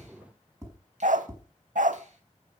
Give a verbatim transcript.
(no speech)